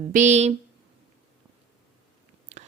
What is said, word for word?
B.